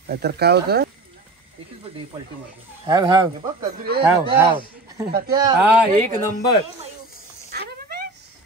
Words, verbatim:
तर काय होतं हॅव हॅव हॅव हॅव हा एक नंबर